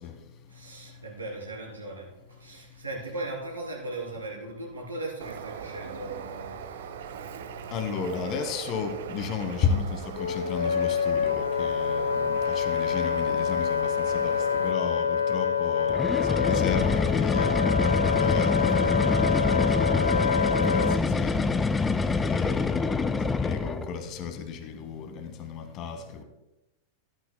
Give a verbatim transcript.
È vero, c'hai ragione. Senti, poi un'altra cosa che volevo sapere, tu, ma tu adesso che stai facendo? Allora, adesso diciamo principalmente mi sto concentrando sullo studio perché faccio medicina, quindi gli esami sono abbastanza tosti, però purtroppo se mi serve, con la stessa cosa che dicevi tu, organizzandomi a task.